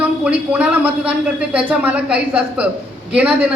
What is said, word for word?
कोणी कोणाला मतदान करते त्याच्या मला काही जास्त घेणं देणं